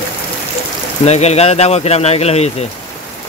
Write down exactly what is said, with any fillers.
নারকেল গাছে দেখো কিরকম নারকেল হয়েছে।